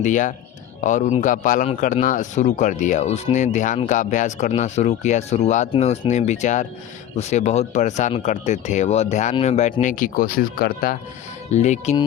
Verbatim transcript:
दिया और उनका पालन करना शुरू कर दिया। उसने ध्यान का अभ्यास करना शुरू किया। शुरुआत में उसने विचार उसे बहुत परेशान करते थे। वह ध्यान में बैठने की कोशिश करता, लेकिन